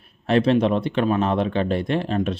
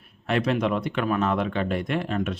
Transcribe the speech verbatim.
అయిపోయిన తర్వాత ఇక్కడ మన ఆధార్ కార్డు అయితే ఎంటర్